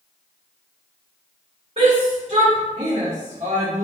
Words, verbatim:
Mister Penis, I